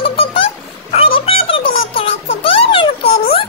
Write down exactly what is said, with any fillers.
எடுத்துட்டு ஒரு பாத்திரத்துல வச்சுட்டு நமக்கு